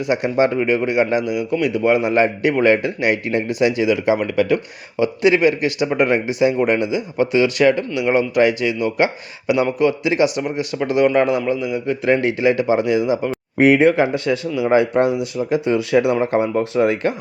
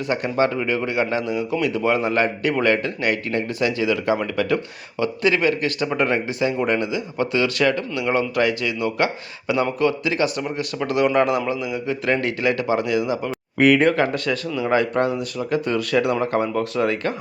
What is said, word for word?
Second part video കൂടി കണ്ടാൽ നിങ്ങൾക്കും ഇതുപോലെ നല്ല അടിപൊളിയായിട്ട് നൈറ്റി നെക്ക് ഡിസൈൻ ചെയ്തെടുക്കാൻ വേണ്ടി പറ്റും. ഒത്തിരി പേർക്ക് ഇഷ്ടപ്പെട്ട നെക്ക് ഡിസൈൻ കൂടെയാണിത്. അപ്പോൾ തീർച്ചയായിട്ടും നിങ്ങളൊന്ന് ട്രൈ ചെയ്ത് നോക്കുക. അപ്പോൾ നമുക്ക് ഒത്തിരി കസ്റ്റമർക്ക് ഇഷ്ടപ്പെട്ടത് കൊണ്ടാണ് നമ്മൾ നിങ്ങൾക്ക് ഇത്രയും ഡീറ്റെയിൽ ആയിട്ട് പറഞ്ഞു തരുന്നത്. അപ്പം വീഡിയോ കണ്ട ശേഷം നിങ്ങളുടെ അഭിപ്രായ നിർദ്ദേശങ്ങളൊക്കെ തീർച്ചയായിട്ടും നമ്മുടെ കമൻറ്റ് ബോക്സിൽ അറിയിക്കുക.